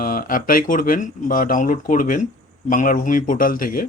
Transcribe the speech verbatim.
Apply করবেন বা download করবেন বাংলার ভূমি পোর্টাল থেকে।